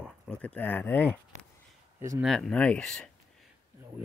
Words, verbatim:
Look at that, eh? Isn't that nice?